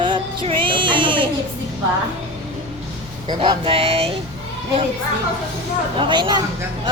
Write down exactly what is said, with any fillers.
Three. Ano, may lipstick ba? Okay. May lipstick. Okay na.